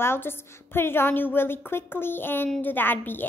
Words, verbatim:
I'll just put it on you really quickly and that'd be it.